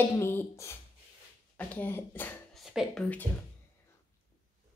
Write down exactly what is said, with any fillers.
Red meat. Okay, it's a bit brutal.